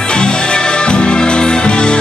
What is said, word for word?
(no speech)